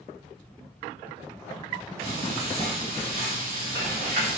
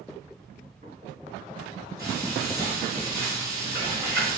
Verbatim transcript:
(no speech)